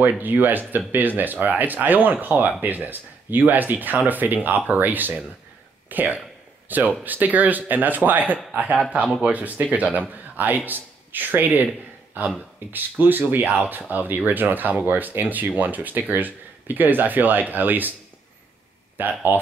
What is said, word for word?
or you as the business, or I, I don't want to call it business, you as the counterfeiting operation care. So stickers, and that's why I had Tamagoys with stickers on them. I traded um, exclusively out of the original Tamagotchis into ones with stickers because I feel like at least that offers